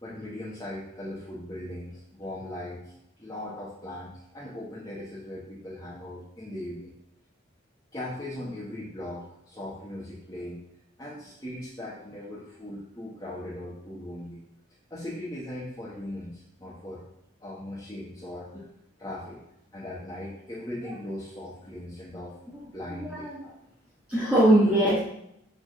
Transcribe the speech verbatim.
but medium-sized, colorful buildings, warm lights, lot of plants, and open terraces where people hang out in the evening. Cafes on every block, soft music playing, and streets that never feel too crowded or too lonely. A city designed for humans, not for uh, machines or traffic. And at night, everything glows softly instead of blindly. Oh, yes.